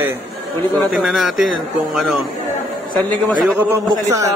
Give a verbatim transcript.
So, tingnan natin kung ano. Ayoko pang buksan.